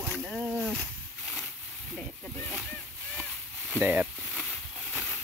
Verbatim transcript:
วนเด้อแดดก็แดดแดด